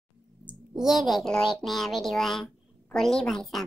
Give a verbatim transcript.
ये देख लो एक नया वीडियो है कुल्ली भाई साहब